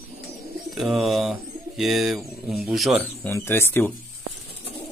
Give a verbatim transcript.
uh, e un bujor, un trestiu.